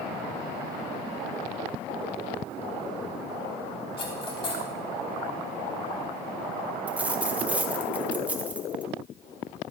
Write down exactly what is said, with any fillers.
(no speech)